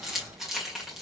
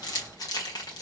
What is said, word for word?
(no speech)